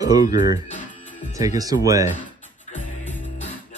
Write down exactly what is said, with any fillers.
Ogre, take us away.